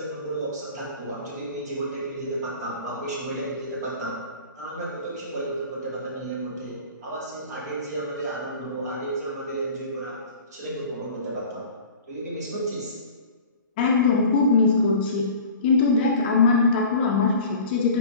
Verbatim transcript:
কোনো অপশন থাকতো, আমি যদি এই জীবনটাকে নিয়ে যেতে পারতাম বা ওই সময়টাকে নিয়ে যেতে পারতাম, তাহলে আমরা কত কিছু পরিবর্তন করতে পারতাম নিজের মধ্যে। আবার সেই আগের যে আমাদের আনন্দ, আগের যে আমাদের এনজয় করা, সেটাকে উপভোগ করতে পারতাম। তুই কি মিস করছিস? একদম খুব মিস করছি। কিন্তু দেখ আমার তারপর আমার সবচেয়ে যেটা